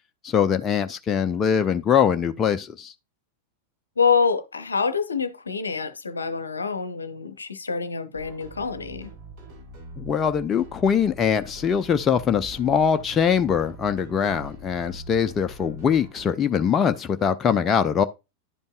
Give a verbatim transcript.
so that ants can live and grow in new places. Well, how does a new queen ant survive on her own when she's starting a brand new colony? Well, the new queen ant seals herself in a small chamber underground and stays there for weeks or even months without coming out at all.